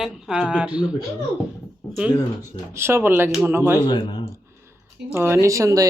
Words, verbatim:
আর সবর লাগি মনে হয় নিঃসন্দেহে